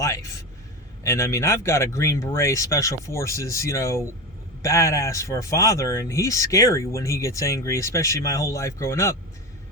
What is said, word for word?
life. And I mean, I've got a Green Beret Special Forces, you know, badass for a father, and he's scary when he gets angry, especially my whole life growing up.